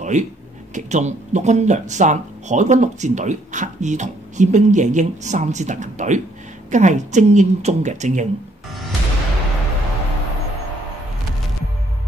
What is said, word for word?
隊，其中陸軍梁山海軍陸戰隊黑衣同憲兵夜鷹三支特勤隊，更係精英中嘅精英。